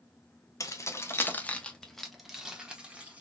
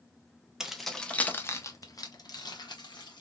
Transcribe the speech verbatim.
(no speech)